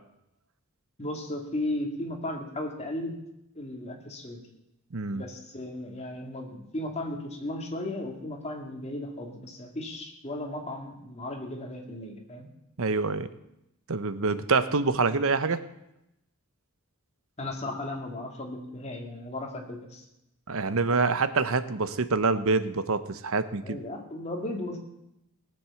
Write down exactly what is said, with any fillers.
بص في في مطاعم بتحاول تقلد الاكل السعودي، امم بس يعني هم في مطاعم بتوصل لها شويه وفي مطاعم بعيده خالص، بس مفيش ولا مطعم عربي يجيبها مية في المية، فاهم؟ ايوه ايوه. طب ب- بتعرف تطبخ على كده اي حاجه؟ انا الصراحه لا، ما بعرفش اطبخ نهائي، يعني أنا بعرف اكل بس. يعني ما حتى الحاجات البسيطه اللي هي البيض، البطاطس، حاجات من كده. لا، بيض